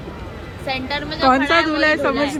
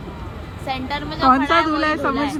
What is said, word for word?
centre में कौन सा दूल्हा है समझ